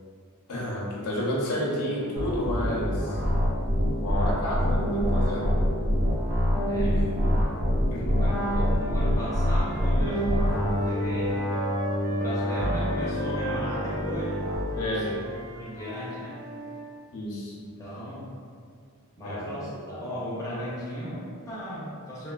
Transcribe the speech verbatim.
Tá jogando certinho e tudo, mas uma hora acaba, né, não tem o que fazer não. É, tipo, a o ano passado, olha, fevereiro, o Brasileirão já começou já depois É. doze em diante, né. Isso. Então, mas É. nossa, tá ó, o Bragantino tá tá